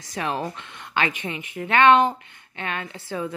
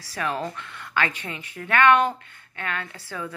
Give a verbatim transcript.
So I changed it out, and so the